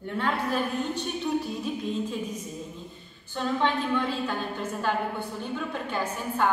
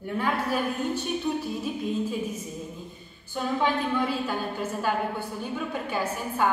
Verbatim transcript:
Leonardo da Vinci, tutti i dipinti e disegni. Sono un po' intimorita nel presentarvi questo libro perché senza